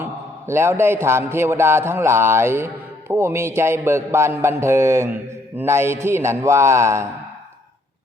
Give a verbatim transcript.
แล้วได้ถามเทวดาทั้งหลายผู้มีใจเบิกบานบันเทิงในที่นั้นว่า